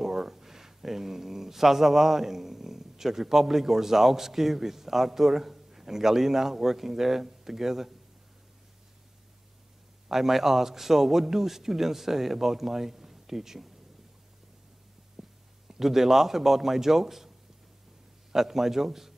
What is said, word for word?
or in Sazava, in Czech Republic, or Zaoksky with Artur and Galina working there together. I might ask, so what do students say about my teaching? Do they laugh about my jokes? At my jokes?